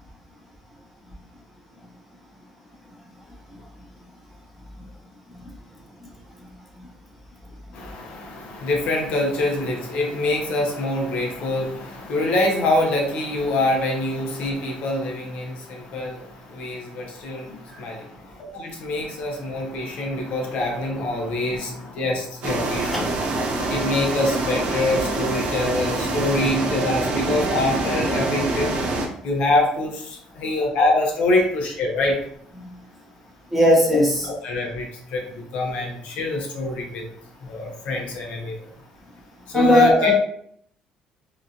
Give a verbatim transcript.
Different cultures lives. It makes us more grateful. You realize how lucky you are when you see people living in simple ways but still smiling. So it makes us more patient because traveling always tests your patience. It makes us better storytellers, storytellers because after every trip you have to s- you have a story to share, right? Yes, yes. After every trip you come and share the story with uh, friends and everyone. So And uh, uh,